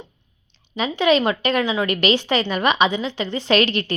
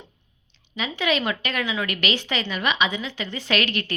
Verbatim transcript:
ನಂತರ ಈ ಮೊಟ್ಟೆಗಳನ್ನ ನೋಡಿ ಬೇಯಿಸ್ತಾ ಇದ್ನಲ್ವ ಅದನ್ನು ತೆಗೆದು ಸೈಡ್ಗೆ ಇಟ್ಟಿದ್ದೀನಿ.